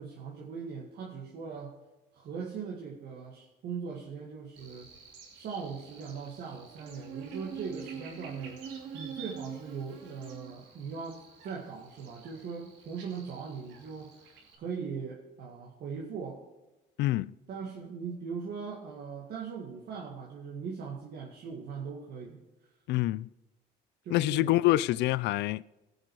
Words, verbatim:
强制规定，他只说了核心的这个工作时间就是上午十点到下午三点，也就是说这个时间段内，你最好是有呃你要在岗是吧？就是说同事们找你，你就可以呃回复。嗯。但是你比如说呃，但是午饭的话，就是你想几点吃午饭都可以。嗯，那其实工作时间还